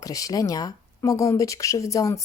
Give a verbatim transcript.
Określenia mogą być krzywdzące.